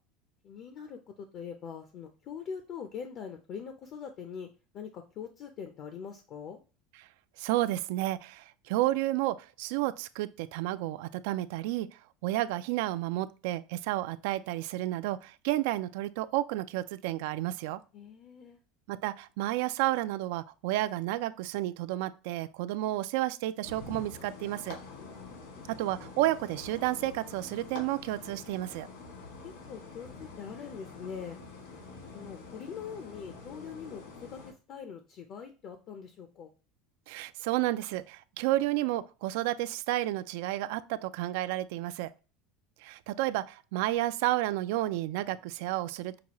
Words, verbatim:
気になることといえば、その恐竜と現代の鳥の子育てに何か共通点ってありますか？そうですね。恐竜も巣を作って卵を温めたり、親がヒナを守って餌を与えたりするなど、現代の鳥と多くの共通点がありますよ。ええ。また、マーヤサウラなどは親が長く巣にとどまって子供をお世話していた証拠も見つかっています。あとは親子で集団生活をする点も共通しています。結構共通点あるんですね。あの鳥のように恐竜にも子育てスタイルの違いってあったんでしょうか？そうなんです。恐竜にも子育てスタイルの違いがあったと考えられています。例えば、マイヤーサウラのように長く世話をする